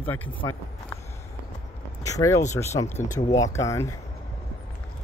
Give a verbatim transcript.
If I can find trails or something to walk on.